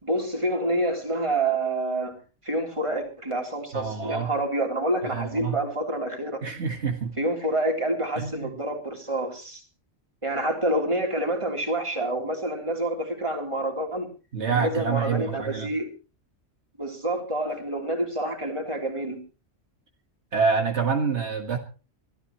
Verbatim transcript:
بص، في اغنيه اسمها في يوم فراقك لعصام صاصا، يا اه. نهار ابيض، انا بقول لك انا حزين اه. بقى الفتره الاخيره. في يوم فراقك قلبي حس انه اتضرب برصاص. يعني حتى الاغنيه كلماتها مش وحشه، او مثلا الناس واخده فكره عن المهرجان ان ليها زي كلام المهرجان حلو انها فعلا. بذيء. بالظبط اه، لكن الاغنيه دي بصراحه كلماتها جميله. آه انا كمان آه،